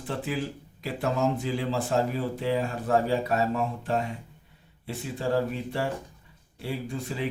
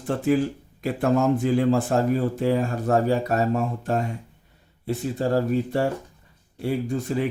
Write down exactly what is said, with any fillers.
मुस्ततिल के तमाम ज़िले मसावी होते हैं, हर ज़ाविया कायमा होता है। इसी तरह वीतर एक दूसरे